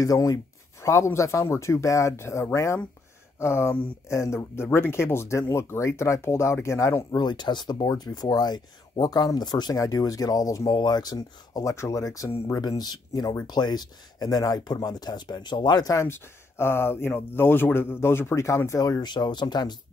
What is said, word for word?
The only problems I found were too bad uh, RAM, um, and the, the ribbon cables didn't look great that I pulled out. Again, I don't really test the boards before I work on them. The first thing I do is get all those Molex and electrolytics and ribbons, you know, replaced, and then I put them on the test bench. So a lot of times, uh, you know, those would those are pretty common failures. So sometimes